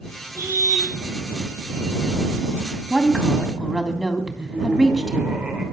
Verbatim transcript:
One card, or rather note, had reached him.